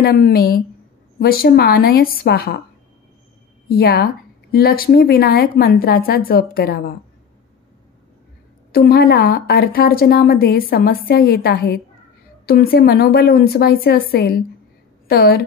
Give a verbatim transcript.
में वशमानय स्वाहा या लक्ष्मी विनायक मंत्राचा जप करावा। तुम्हाला अर्थार्जनामध्ये समस्या येत आहेत, तुमचे मनोबल उंचवायचे असेल तर